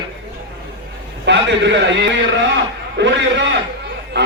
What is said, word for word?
பாத்துட்டு இருக்காரு. ஓடிடுறா ஓடிடுறா